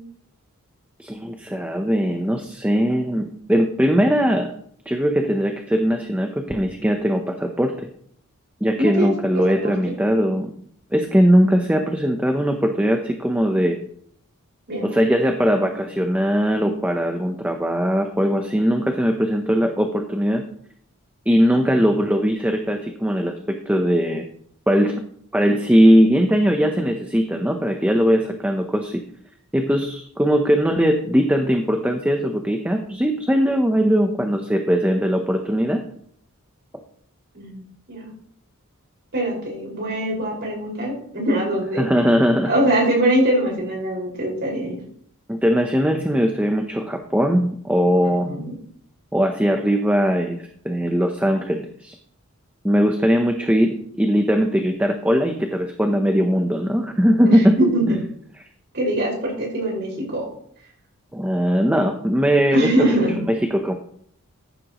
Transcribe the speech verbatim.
quién sabe, no sé. En primera, yo creo que tendría que ser nacional porque ni siquiera tengo pasaporte, ya que ¿No tienes nunca lo he pasaporte? tramitado. Es que nunca se ha presentado una oportunidad así como de, o sea, ya sea para vacacionar o para algún trabajo o algo así, nunca se me presentó la oportunidad y nunca lo, lo vi cerca, así como en el aspecto de, para el, para el siguiente año ya se necesita, ¿no? Para que ya lo vaya sacando, cosas así. Y pues como que no le di tanta importancia a eso porque dije, ah, pues sí, pues ahí luego, ahí luego, cuando se presente la oportunidad. Mm, ya. Espérate, vuelvo a preguntar a dónde. O sea, si fuera internacional, ¿a dónde te gustaría ir? Internacional sí me gustaría mucho Japón o, Ujú. o hacia arriba este, Los Ángeles. Me gustaría mucho ir y literalmente gritar hola y que te responda medio mundo, ¿no? Que digas, porque sigo en México. Ah, no, me gusta mucho México como